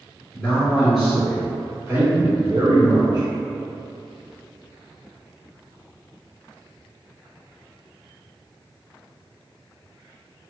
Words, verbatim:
Now I'm safe. Thank you very much.